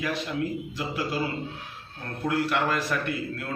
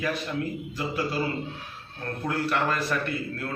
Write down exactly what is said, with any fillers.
cash आम्ही जप्त करून पुढील कारवाईसाठी निवड